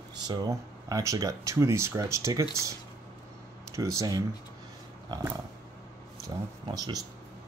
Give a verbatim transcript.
So I actually got two of these scratch tickets, two of the same. Uh, so let's just